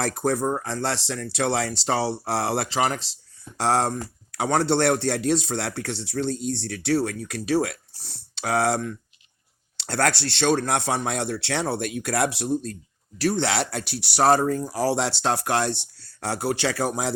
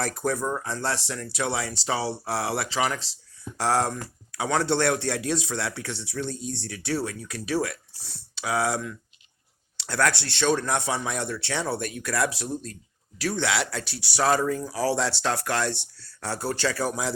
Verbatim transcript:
my quiver unless and until I install uh, electronics. Um, I wanted to lay out the ideas for that because it's really easy to do and you can do it. Um, I've actually showed enough on my other channel that you could absolutely do that. I teach soldering, all that stuff, guys. Uh, go check out my other